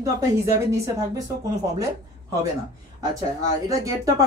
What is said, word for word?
কিন্তু আপনার হিজাবের নিচে থাকবে, সো কোনো প্রবলেম হবে না। আচ্ছা, আর এটা গেটটা